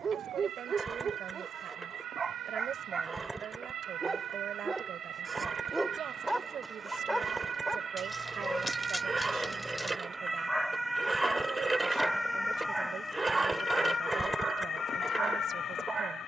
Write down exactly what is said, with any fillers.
Let's go to day two of bonus pattern. But on this morning, in early October, they were allowed to go by themselves. Yes, this will be the story, said Grace, piling up several cushions behind her back. The center was a cushion in which was a lace band woven by delicate threads and tiny circles of pink.